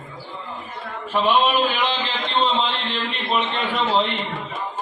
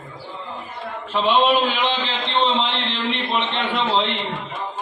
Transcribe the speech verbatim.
સભાવાળું વેળા કહેતી હોય મારી દેવની પડકે છે ભાઈ